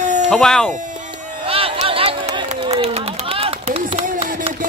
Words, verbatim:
Không vào.